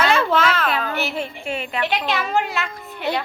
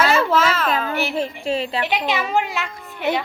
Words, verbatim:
এটা কেমন লাগছে?